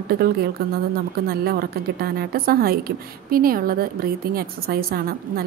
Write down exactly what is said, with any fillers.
പാട്ടുകൾ കേൾക്കുന്നത് നമുക്ക് നല്ല ഉറക്കം കിട്ടാനായിട്ട് സഹായിക്കും. പിന്നെയുള്ളത് ബ്രീത്തിങ് എക്സസൈസാണ്.